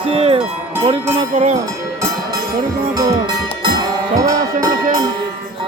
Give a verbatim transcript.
পরিক্রমা করো পরিক্রমা করো সবাই আসেন আসেন